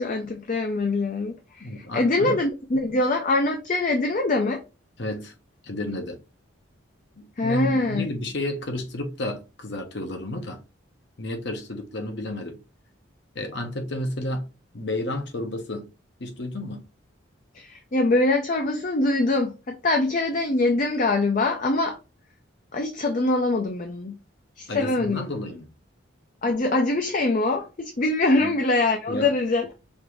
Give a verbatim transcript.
Antep'te yani. Edirne'de ne diyorlar? Arnavutçuk Edirne'de mi? Evet, Edirne'de. Yani He. bir şeye karıştırıp da kızartıyorlar onu da. Niye karıştırdıklarını bilemedim. E, Antep'te mesela beyran çorbası hiç duydun mu? Ya böğren çorbasını duydum. Hatta bir kere de yedim galiba ama hiç tadını alamadım ben onu. Hiç sevemedim. Acısından dolayı mı? Acı acı bir şey mi o? Hiç bilmiyorum bile yani o Ya derece.